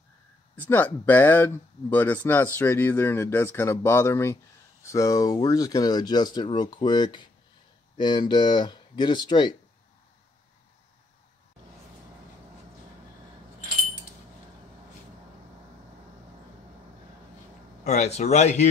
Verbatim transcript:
It's not bad, but it's not straight either, and it does kind of bother me. So we're just going to adjust it real quick and uh, get it straight. Alright, so right here